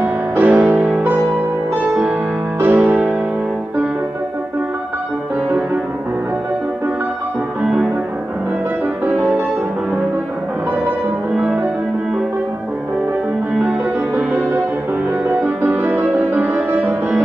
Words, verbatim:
(no speech)